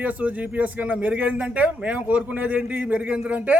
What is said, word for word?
GPS GPS కన్నా మెరుగైందంటే మేము కోరుకునేది ఏంటి? మెరుగైందంటే